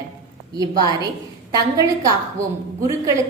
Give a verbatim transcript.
இவ்வாறே தங்களுக்காகவும் குருக்களுக்கு